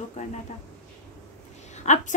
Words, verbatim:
करना था। अब